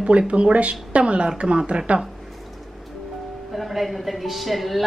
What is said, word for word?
പുളിപ്പും കൂടെ ഇഷ്ടമുള്ളവർക്ക് മാത്രം കേട്ടോ. നമ്മുടെ ഇന്നത്തെ ഡിഷ് എല്ലാം